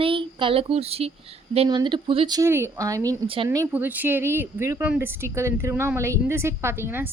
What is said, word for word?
சென்னை, கள்ளக்குறிச்சி, தென் வந்துட்டு புதுச்சேரி, ஐ மீன் சென்னை, புதுச்சேரி, விழுப்புரம் டிஸ்ட்ரிக்ட், தென் திருவண்ணாமலை இந்த சைட் பார்த்தீங்கன்னா